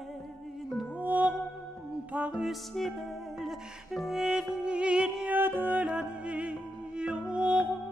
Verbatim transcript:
n'auront paru si belles, les vignes de l'année auront